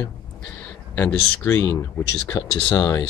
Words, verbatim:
and a screen which is cut to size.